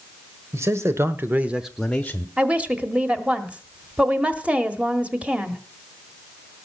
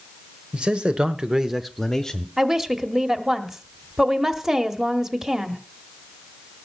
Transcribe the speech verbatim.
Says that Doctor Gray's explanation... I wish we could leave at once, but we must stay as long as we can.